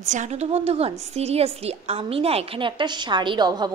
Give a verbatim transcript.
জানো তো বন্ধুগণ, সিরিয়াসলি আমি না এখানে একটা শাড়ির অভাব